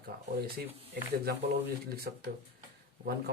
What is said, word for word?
का। और ऐसे ही एक एग्जाम्पल और भी लिख सकते हो, वन